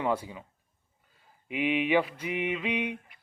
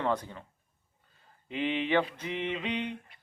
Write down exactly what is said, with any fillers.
வாசிக்கணும். E F G B